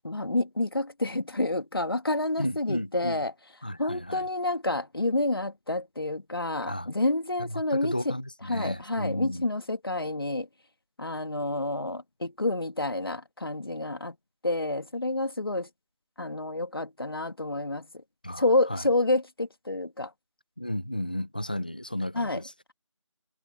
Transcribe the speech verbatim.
ま、み未確定というか、わからなすぎうんうんうん。て、はいほんとはいはい。になんか夢があったっていうか、あ、全いや、然その全く未知同感ですはいね。うはい、未知ん。の世界にあの、行くみたいな感じがあって、それがすごいすあの、良かったなと思います。しあ、ょうはい。衝撃的というか。うんうんうん、まさにそんな感じはい。です。